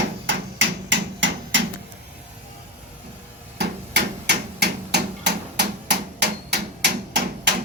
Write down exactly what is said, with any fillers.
(no speech)